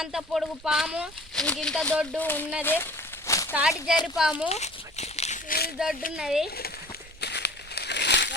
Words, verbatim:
అంత పొడుగు పాము ఇంకింత దొడ్డు ఉన్నది. తాటి జరి పాము ఇది దొడ్డు ఉన్నది.